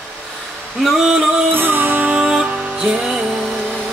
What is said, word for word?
No, no, no, yeah.